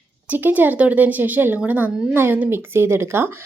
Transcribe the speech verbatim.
Chicken ചേർത്ത് കൊടുത്തതിന് ശേഷം എല്ലാം കൂടെ നന്നായി ഒന്ന് മിക്സ് ചെയ്തെടുക്കുക.